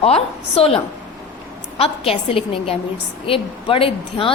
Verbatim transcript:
और सोलह। अब कैसे लिखने गैमीट्स, ये बड़े ध्यान